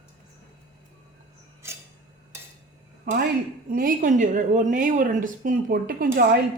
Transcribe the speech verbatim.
oil நெய் கொஞ்சம் ஒரு நெய் ஒரு ரெண்டு ஸ்பூன் போட்டு கொஞ்சம் ஆயில்